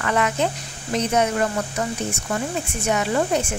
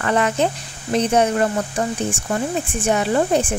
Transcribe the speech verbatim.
అలాగే మిగతాది కూడా మొత్తం తీసుకొని మిక్సీ జార్లో వేసేసుకోవాలి.